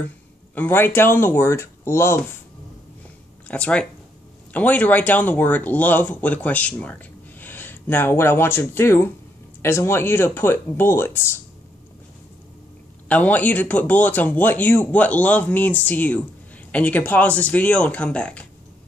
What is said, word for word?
and write down the word love. That's right. I want you to write down the word love with a question mark. Now, what I want you to do is I want you to put bullets. I want you to put bullets on what you what love means to you. And you can pause this video and come back.